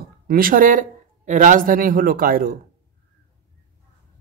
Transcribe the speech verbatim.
মিশরের রাজধানী হলো কায়রো।